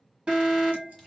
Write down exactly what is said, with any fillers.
(no speech)